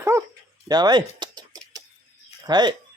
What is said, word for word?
Không. Chào mày. Hey.